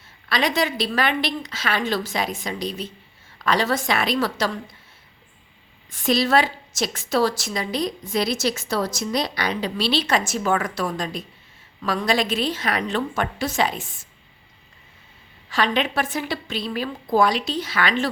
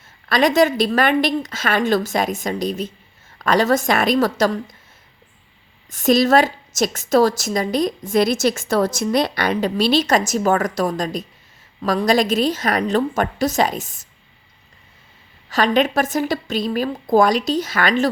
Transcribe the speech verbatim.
Another demanding handloom saris అండి ఇవి. All over sari మొత్తం సిల్వర్ చెక్స్తో వచ్చిందండి, జెరీ చెక్స్తో వచ్చింది అండ్ మినీ కంచి బార్డర్తో ఉందండి. మంగళగిరి హ్యాండ్లూమ్ పట్టు saris, hundred percent premium quality handloom